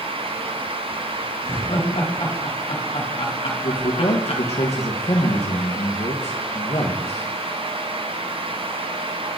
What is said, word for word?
With regard to the traces of feminism in books, right.